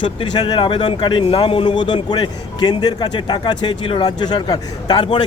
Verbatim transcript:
ছত্রিশ হাজার আবেদনকারীর নাম অনুমোদন করে কেন্দ্রের কাছে টাকা চেয়েছিল রাজ্য সরকার। তারপরে